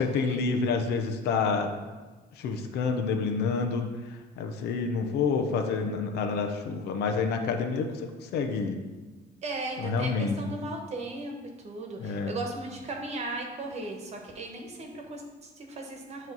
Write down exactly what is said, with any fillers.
Você tem livre, às vezes está chuviscando, neblinando, aí você não vou fazer nada na chuva, mas aí na academia você consegue ir, É, ainda tem a questão do realmente. mau tempo e tudo. Eu É. gosto muito de caminhar e correr, só que aí nem sempre eu consigo fazer isso na rua.